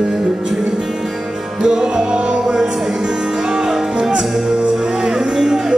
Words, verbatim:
You'll always be until